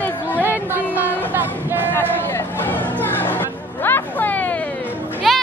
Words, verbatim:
It's Lindy. Last place.